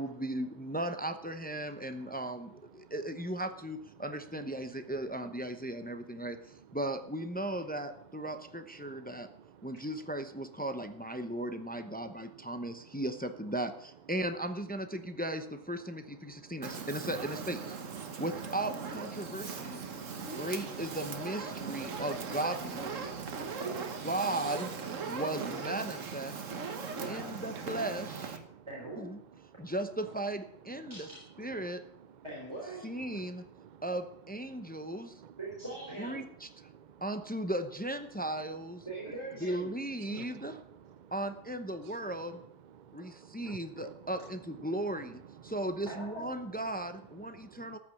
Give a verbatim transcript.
will be none after him, and um, it, you have to understand the Isaiah, uh, the Isaiah and everything, right? But we know that throughout Scripture that when Jesus Christ was called like my Lord and my God by Thomas, he accepted that. And I'm just gonna take you guys to First Timothy three sixteen, and it says, and it states, without controversy, great is the mystery of godliness. God was manifest in the flesh, justified in the spirit, seen of angels, preached unto the Gentiles, believed on in the world, received up into glory. So this one God, one eternal